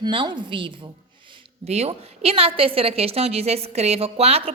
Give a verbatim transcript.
não vivo, viu? E na terceira questão diz, escreva quatro